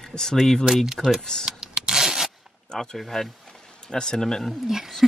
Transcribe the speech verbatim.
Sleeve League Cliffs. After we've had a cinnamon. Yeah.